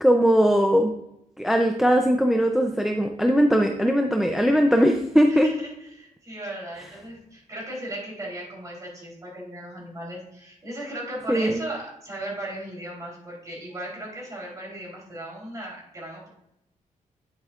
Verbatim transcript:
como al cada cinco minutos estaría como, aliméntame, aliméntame, aliméntame. Sí, verdad. Entonces, creo que se le quitaría como esa chispa que tienen los animales. Entonces, creo que por eso Sí, saber varios idiomas, porque igual creo que saber varios idiomas te da una gran